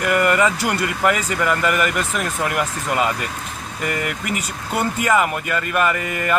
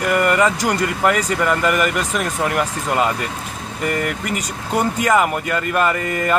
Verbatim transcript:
eh, raggiungere il paese per andare dalle persone che sono rimaste isolate. Eh, quindi contiamo di arrivare a